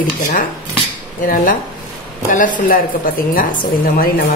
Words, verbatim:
இடிக்கலாம். இது நல்லா கலர்ஃபுல்லா இருக்கு பாத்தீங்களா? சோ இந்த மாதிரி நம்ம